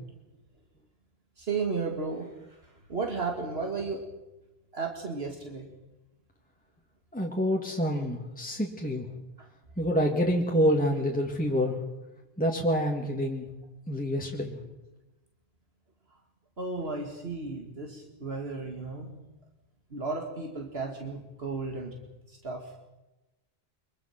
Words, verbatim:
Same here, bro. What happened? Why were you absent yesterday? I got some sick leave because I getting cold and little fever. That's why I'm getting leave yesterday. Oh, I see. This weather, you know, a lot of people catching cold and stuff.